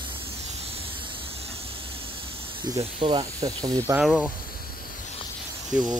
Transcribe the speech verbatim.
See the full access from your barrel, fuel